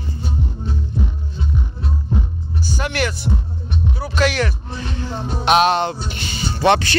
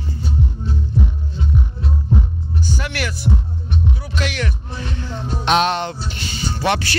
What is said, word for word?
Самец, трубка есть. А вообще